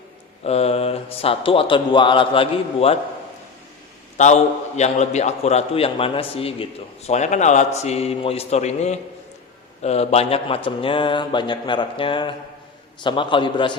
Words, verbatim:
eh, satu atau dua alat lagi buat tahu yang lebih akurat tuh yang mana sih gitu. Soalnya kan alat si Mojistore ini e, banyak macamnya, banyak mereknya, sama kalibrasi